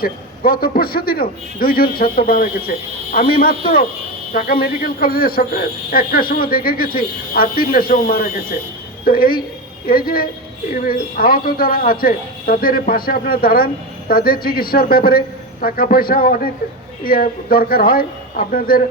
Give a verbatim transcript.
গত পরশু দিনও দুইজন ছাত্র মারা গেছে। আমি মাত্র ঢাকা মেডিকেল কলেজের সকাল একটার সময় দেখে গেছি আর তিনটার সময় মারা গেছে। তো এই এই যে আহত যারা আছে তাদের পাশে আপনারা দাঁড়ান, তাদের চিকিৎসার ব্যাপারে টাকা পয়সা অনেক ইয়ে দরকার হয় আপনাদের